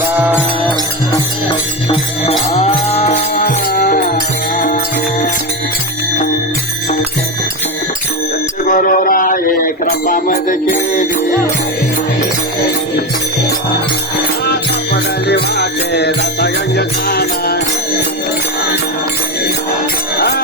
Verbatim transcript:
गुरुराये कृपा मद केली पडली वाटे रथयंग